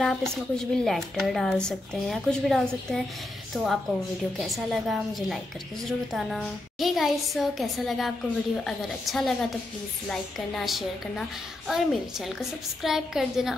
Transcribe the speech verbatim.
आप इसमें कुछ भी लेटर डाल सकते हैं या कुछ भी डाल सकते हैं। तो आपको वो वीडियो कैसा लगा मुझे लाइक करके ज़रूर बताना। हे गाइस, कैसा लगा आपको वीडियो? अगर अच्छा लगा तो प्लीज़ लाइक करना, शेयर करना और मेरे चैनल को सब्सक्राइब कर देना।